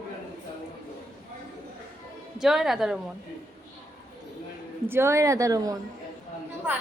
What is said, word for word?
Joy Radharaman, Joy Radharaman.